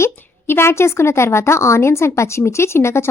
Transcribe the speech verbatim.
ఇవి యాడ్ చేసుకున్న తర్వాత ఆనియన్స్ అండ్ పచ్చిమిర్చి చిన్నగా